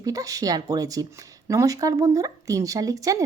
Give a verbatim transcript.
রেসিপিটা শেয়ার করেছি। নমস্কার বন্ধুরা, তিন শালিক চ্যানেল